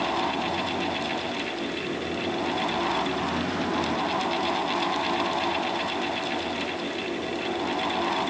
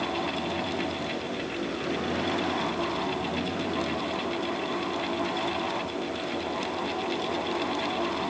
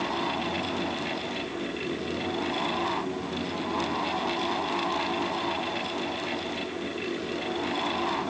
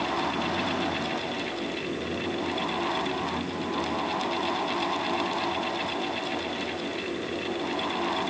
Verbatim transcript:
(no speech)